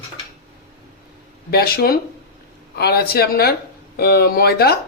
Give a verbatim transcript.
বেসন আর আছে আপনার ময়দা